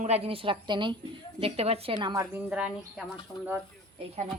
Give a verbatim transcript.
নোংরা জিনিস রাখতে নেই। দেখতে পাচ্ছেন আমার বিন্দ্রাণী কেমন সুন্দর এইখানে